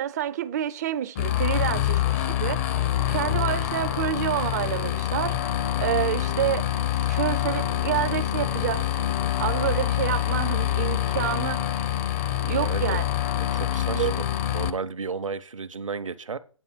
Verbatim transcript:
sanki bir şeymiş gibi, freelancer'mış gibi kendi başlayan projeyi onaylamışlar. Ee, işte şöyle seni geleceksin yapacağız. Ama böyle bir şey yapmanın imkanı yok evet, yani. Çok saçma. Normalde bir onay sürecinden geçer.